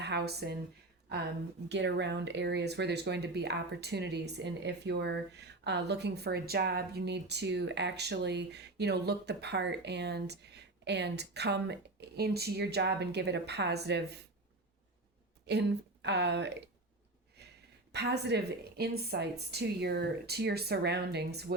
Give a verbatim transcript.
the house and um, get around areas where there's going to be opportunities. And if you're uh, looking for a job, you need to actually, you know, look the part and and come into your job and give it a positive in uh, positive insights to your to your surroundings.